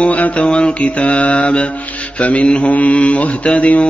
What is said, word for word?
أَتَوَى الْكِتَابَ فَمِنْهُم مُّهْتَدٍ